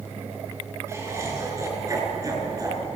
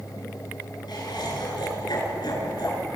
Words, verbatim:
(no speech)